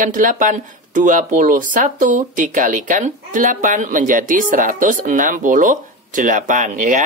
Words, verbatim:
delapan, dua puluh satu dikalikan delapan menjadi seratus enam puluh delapan, ya kan?